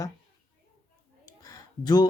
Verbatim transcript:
जो